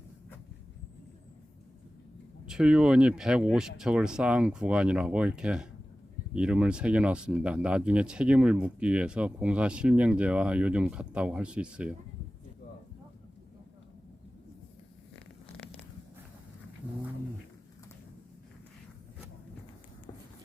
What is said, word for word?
최유원이 백오십 척을 쌓은 구간이라고 이렇게 이름을 새겨놨습니다. 나중에 책임을 묻기 위해서 공사 실명제와 요즘 같다고 할 수 있어요. 음.